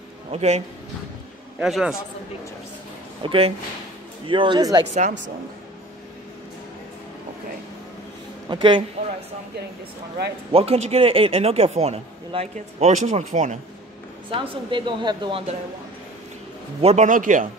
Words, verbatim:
Okay. Yeah, just awesome pictures. Okay. You're just like Samsung. Okay. Okay. Alright, so I'm getting this one, right? Why can't you get a, a Nokia phone? You like it? Or a Samsung phone? Samsung, they don't have the one that I want. What about Nokia?